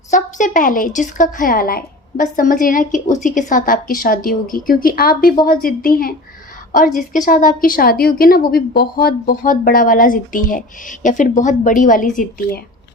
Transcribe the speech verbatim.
सबसे पहले जिसका ख्याल आए बस समझ लेना कि उसी के साथ आपकी शादी होगी, क्योंकि आप भी बहुत ज़िद्दी हैं और जिसके साथ आपकी शादी होगी ना वो भी बहुत बहुत बड़ा वाला ज़िद्दी है या फिर बहुत बड़ी वाली ज़िद्दी है।